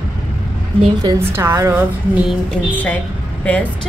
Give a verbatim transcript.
Neem will starve of neem insect pest.